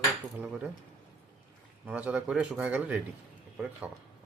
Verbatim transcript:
একটু ভালো করে নাড়াচাড়া করে শুকায় গেলে রেডি, এরপরে খাওয়া।